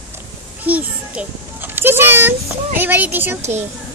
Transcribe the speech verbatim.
Peace. Okay. Tissue. Okay. Are you ready, Tissue? Okay.